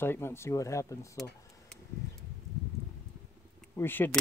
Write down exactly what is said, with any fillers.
statement and see what happens. So we should be